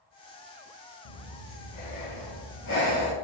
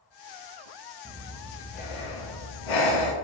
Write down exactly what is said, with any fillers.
(no speech)